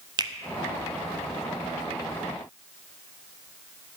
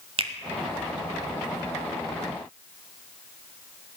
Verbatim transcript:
(no speech)